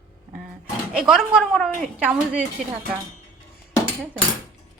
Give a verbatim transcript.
এই গরম গরম গরম চামচ দিয়েছি ঢাকা, ঠিক আছে।